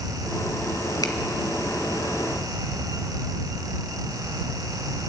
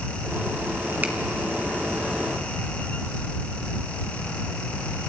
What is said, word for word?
(no speech)